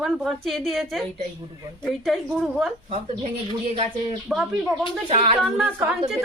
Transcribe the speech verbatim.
বন বাঁচিয়ে দিয়েছে, এইটাই গুরু বল, এইটাই গুরু বল। সব তো ভেঙে গুড়িয়ে গেছে বাপি, বাবা তো কান্না কাঁদছে।